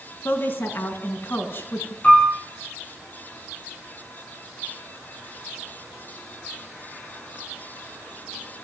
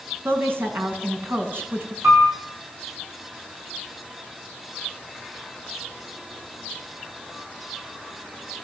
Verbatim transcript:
So they set out in a coach, which